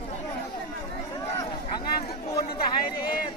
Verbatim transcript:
Ang ang kukunin na hayri